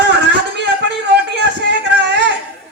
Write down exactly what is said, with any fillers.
आदमी अपनी रोटियां सेक रहा है,